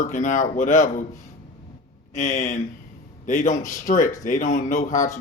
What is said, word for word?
working out, whatever, and they don't stretch. They don't know how to